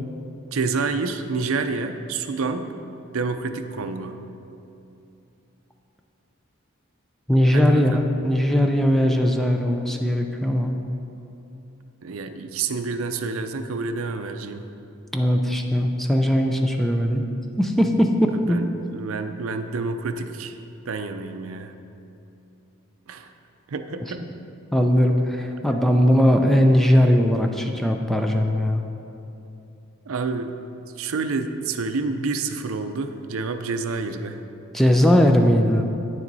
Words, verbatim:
Cezayir, Nijerya, Sudan, Demokratik Kongo. Nijerya, Nijerya veya Cezayir olması gerekiyor ama. Yani ikisini birden söylersen kabul edemem vereceğim. Evet işte. Sence hangisini söylemeliyim? Ben, ben, ben demokratikten yanayım ya. Anlıyorum. Abi ben buna e, Nijerya olarak cevap vereceğim ya. Abi şöyle söyleyeyim, bir sıfır oldu. Cevap Cezayir'de. Cezayir miydi?